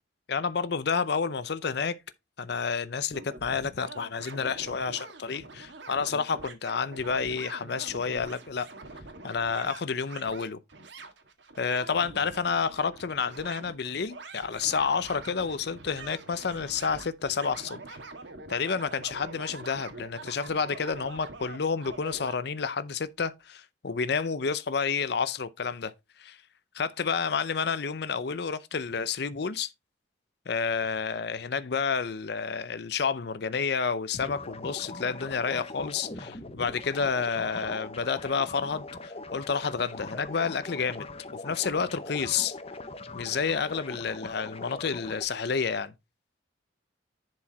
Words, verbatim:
يعني انا برضو في دهب اول ما وصلت هناك، انا الناس اللي كانت معايا قالت لا طب احنا عايزين نريح شويه عشان الطريق. انا صراحه كنت عندي بقى ايه حماس شويه، قال لك لا انا اخد اليوم من اوله. آه، طبعا انت عارف انا خرجت من عندنا هنا بالليل يعني على الساعه عشرة كده، ووصلت هناك مثلا الساعه ستة سبعة الصبح. تقريبا ما كانش حد ماشي في دهب، لان اكتشفت بعد كده ان هم كلهم بيكونوا سهرانين لحد ستة، وبيناموا وبيصحوا بقى ايه العصر والكلام ده. خدت بقى يا معلم انا اليوم من اوله، رحت الثري بولز. آه، هناك بقى ال- الشعب المرجانية والسمك، وبص تلاقي الدنيا رايقة خالص. وبعد كده آه، بدأت بقى فرهد، قلت اروح اتغدى هناك. بقى الاكل جامد وفي نفس الوقت رخيص، مش زي اغلب ال- ال- المناطق الساحلية يعني.